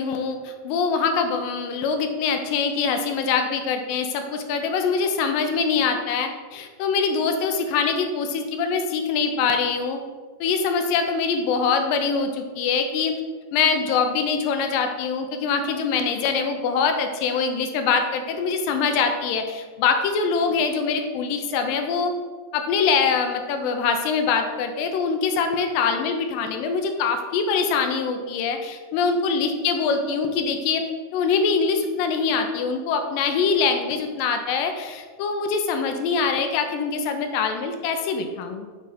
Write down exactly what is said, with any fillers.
हूँ, वो वहाँ का ब लोग इतने अच्छे हैं कि हँसी मज़ाक भी करते हैं, सब कुछ करते हैं, बस मुझे समझ में नहीं आता है। तो मेरी दोस्त ने वो सिखाने की कोशिश की पर मैं सीख नहीं पा रही हूँ। तो ये समस्या तो मेरी बहुत बड़ी हो चुकी है कि मैं जॉब भी नहीं छोड़ना चाहती हूँ क्योंकि वहाँ के जो मैनेजर हैं वो बहुत अच्छे हैं, वो इंग्लिश में बात करते हैं तो मुझे समझ आती है। बाकी जो लोग हैं, जो मेरे कलीग सब हैं, वो अपने लै मतलब भाषा में बात करते हैं, तो उनके साथ में तालमेल बिठाने में मुझे काफ़ी परेशानी होती है। मैं उनको लिख के बोलती हूँ कि देखिए, तो उन्हें भी इंग्लिश उतना नहीं आती है, उनको अपना ही लैंग्वेज उतना आता है। तो मुझे समझ नहीं आ रहा है कि आखिर उनके साथ मैं तालमेल कैसे बिठाऊँ?